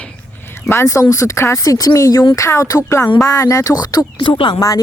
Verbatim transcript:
บ้านทรงสุดคลาสสิกที่มียุ้งข้าวทุกหลังบ้านนะทุกทุกทุกหลังบ้าน